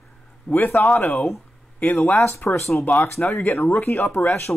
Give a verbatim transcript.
With auto, in the last personal box, now you're getting a rookie upper echelon